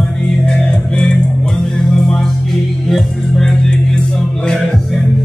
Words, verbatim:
Money having women with my ski, yes, it's magic, it's a blessing.